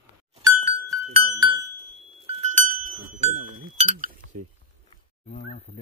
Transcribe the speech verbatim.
Sí.